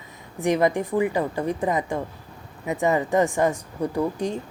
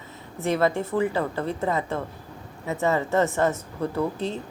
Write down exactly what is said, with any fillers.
जेव्हा ते फूल टवटवीत राहतं, याचा अर्थ असा होतो की